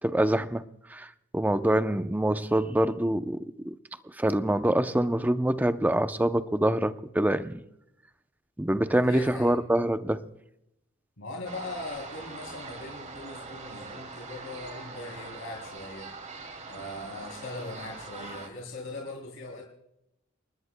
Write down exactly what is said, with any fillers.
تبقى زحمة، وموضوع المواصلات برضو. فالموضوع أصلا المفروض متعب لأعصابك وظهرك وكده يعني. ب- بتعمل إيه في هي حوار ظهرك ده؟ ما هو انا بقى كل مثلا ما بين كل اسبوع اسبوع كده بقوم بقى ايه قاعد شويه، آه، اشتغل وانا قاعد شويه. هي الصيدليه برضو في اوقات